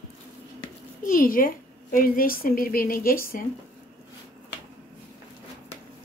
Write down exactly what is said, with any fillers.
İyice özleşsin, birbirine geçsin.